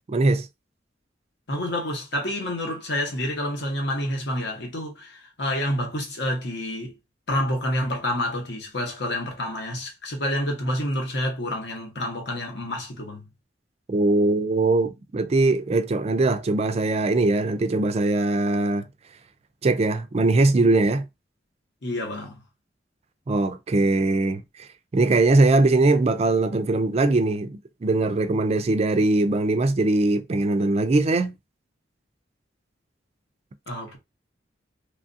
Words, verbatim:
Money Heist. Bagus bagus. Tapi menurut saya sendiri kalau misalnya Money Heist Bang ya, itu eh, yang bagus eh, di perampokan yang pertama atau di sequel-sequel yang pertama ya. Sequel yang kedua sih menurut saya kurang yang perampokan yang emas itu Bang. Oh, berarti eh, co- nanti lah coba saya ini ya, nanti coba saya cek ya, Money Heist judulnya ya. Iya Bang. Oke, ini kayaknya saya habis ini bakal nonton film lagi nih. Dengar rekomendasi dari Bang Dimas, jadi pengen nonton lagi saya. Eh,